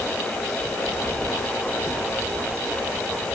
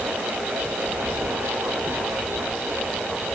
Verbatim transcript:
(no speech)